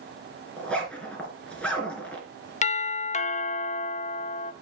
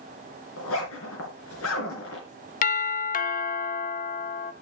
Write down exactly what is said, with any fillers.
(no speech)